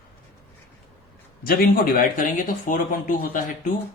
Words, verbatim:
जब इनको डिवाइड करेंगे तो फोर अपॉन टू होता है टू,